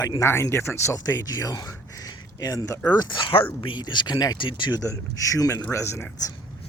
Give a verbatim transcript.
like nine different solfeggio. And the Earth heartbeat is connected to the Schumann resonance.